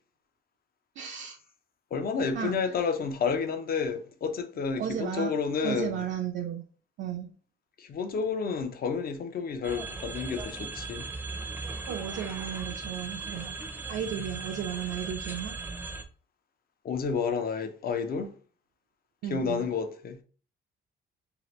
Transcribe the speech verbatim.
얼마나 아, 예쁘냐에 따라 좀 다르긴 한데, 어쨌든 어제 말, 어제 기본적으로는, 말한 대로. 어. 기본적으로는 당연히 성격이 잘 맞는 게 더 좋지. 어, 어제 말한 것처럼, 그래. 아이돌이야. 어제 말한 아이돌 기억나? 어제 말한 아이, 아이돌? 응, 응. 기억나는 것 같아.